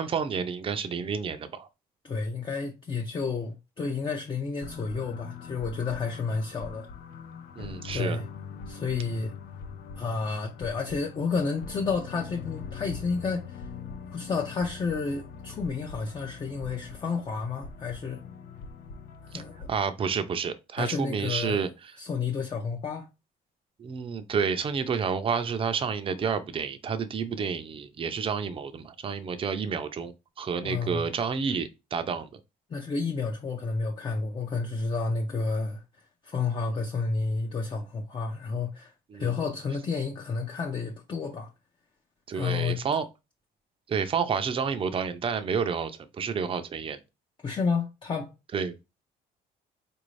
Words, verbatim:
官方年龄应该是零零年的吧？对，应该也就对，应该是零零年左右吧。其实我觉得还是蛮小的。嗯，是。对，所以啊、对，而且我可能知道他这部，他以前应该不知道他是出名，好像是因为是《芳华》吗？还是啊，不是不是，他出还是那个名是，送你一朵小红花？嗯，对，《送你一朵小红花》是他上映的第二部电影，他的第一部电影也是张艺谋的嘛，张艺谋叫《一秒钟》，和那个嗯，张译搭档的。那这个一秒钟我可能没有看过，我可能只知道那个《芳华》和送你一朵小红花，然后刘浩嗯，存的电影可能看的也不多吧。然对，后方对《芳华》是张艺谋导演，但没有刘浩存，不是刘浩存演的。不是吗？他对，